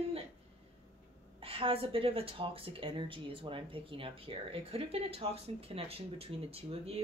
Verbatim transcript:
has a bit of a toxic energy is what I'm picking up here. It could have been a toxic connection between the two of you.